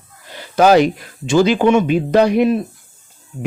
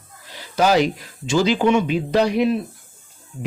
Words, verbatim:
তাই যদি কোনো বিদ্যাহীন